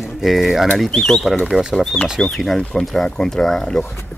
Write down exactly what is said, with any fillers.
eh, analítico para lo que va a ser la formación final contra, contra Loja.